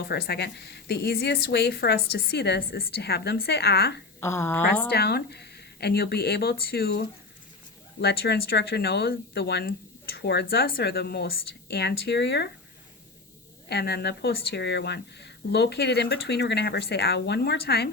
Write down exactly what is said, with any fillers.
for a second. The easiest way for us to see this is to have them say ah, ah. press down, and you'll be able to let your instructor know the one towards us or the most anterior, and then the posterior one. Located in between, we're going to have her say ah one more time.